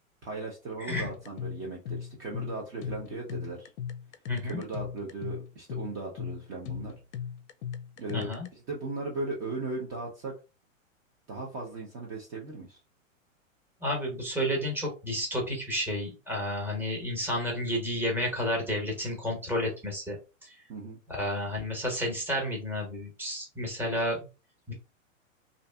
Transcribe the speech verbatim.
paylaştırmamı dağıtsan böyle yemekler işte kömür dağıtılıyor falan diyor dediler. Hı hı. Kömür dağıtılıyor diyor, işte un dağıtılıyor falan bunlar. Ee, Aha. biz de bunları böyle öğün öğün dağıtsak daha fazla insanı besleyebilir miyiz? Abi bu söylediğin çok distopik bir şey. Ee, hani insanların yediği yemeğe kadar devletin kontrol etmesi. Hı hı. Ee, hani mesela sen ister miydin abi? Mesela